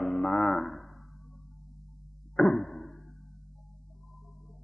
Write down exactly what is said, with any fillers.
มา